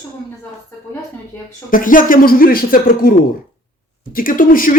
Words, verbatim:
Що ви мені зараз це пояснюєте, якщо... Так як я можу вірити, що це прокурор? Тільки тому, що він